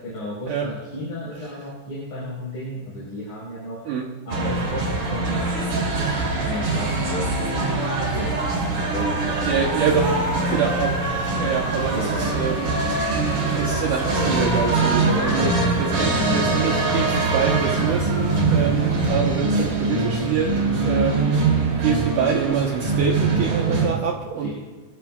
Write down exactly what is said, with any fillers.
Genau, Russland Ja. und China ist ja auch noch auf jeden Fall noch 'n Ding. Also, die haben ja noch Mhm. Arbeitslosen von einundzwanzig Ja, ja doch, genau. Ja, ja, aber das ist, ähm das ist ja dann glaube ich, gegen freie Ressourcen, ähm, aber wenn es dann politisch wird, ähm, geben die beiden immer so 'n Statement gegeneinander ab und